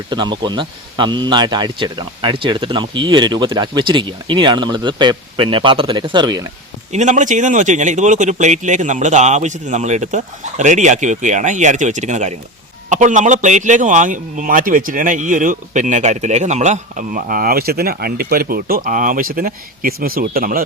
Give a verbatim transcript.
ഇട്ട് നമുക്കൊന്ന് നന്നായിട്ട് അടിച്ചെടുക്കണം. അടിച്ചെടുത്തിട്ട് നമുക്ക് ഈ ഒരു രൂപത്തിലാക്കി വെച്ചിരിക്കുകയാണ്. ഇനിയാണ് നമ്മളിത് പിന്നെ പാത്രത്തിലേക്ക് സെർവ് ചെയ്യുന്നത്. ഇനി നമ്മൾ ചെയ്യുന്നതെന്ന് വെച്ച് കഴിഞ്ഞാൽ ഇതുപോലെ ഒരു പ്ലേറ്റിലേക്ക് നമ്മളിത് ആവശ്യത്തിന് നമ്മളെടുത്ത് റെഡിയാക്കി വെക്കുകയാണ് ഈ അരച്ച് വെച്ചിരിക്കുന്ന കാര്യങ്ങൾ. അപ്പോൾ നമ്മൾ പ്ലേറ്റിലേക്ക് വാങ്ങി മാറ്റി വെച്ചിട്ടാണ് ഈ ഒരു പിന്നെ കാര്യത്തിലേക്ക് നമ്മൾ ആവശ്യത്തിന് അണ്ടിപ്പരിപ്പ് ഇട്ടു, ആവശ്യത്തിന് കിസ്മിസ് ഇട്ട് നമ്മൾ